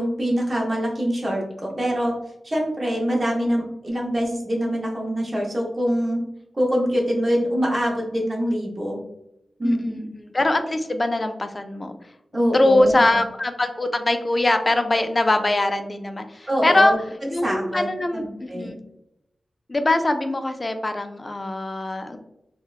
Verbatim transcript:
Yung pinakamalaking short ko, pero siyempre madami ng ilang beses din naman akong na-short. So kung ko-compute-in mo yun, umaabot din ng libo. Mm, hmm. Pero at least 'di ba nalampasan mo, through Oo. sa mga pag-utang kay kuya pero bay nababayaran din naman. Pero Oo, yung ano nagsakop nam siyempre. mm. 'Di ba sabi mo kasi parang, ah